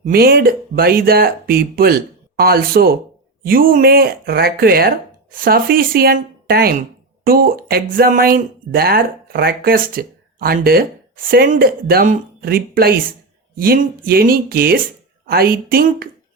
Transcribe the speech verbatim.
made by the people. Also, you may require sufficient time to examine their request and send them replies. In any case, I think